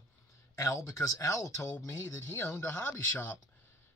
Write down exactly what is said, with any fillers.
Al because Al told me that he owned a hobby shop